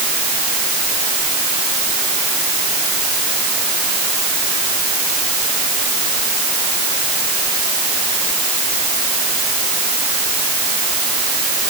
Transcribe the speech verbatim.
(no speech)